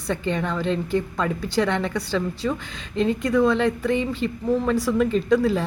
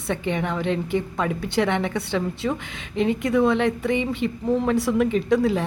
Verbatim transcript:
ഒക്കെയാണ് അവരെനിക്ക് പഠിപ്പിച്ചു തരാനൊക്കെ ശ്രമിച്ചു. എനിക്കിതുപോലെ ഇത്രയും ഹിപ്പ് മൂവ്മെൻറ്റ്സ് ഒന്നും കിട്ടുന്നില്ല.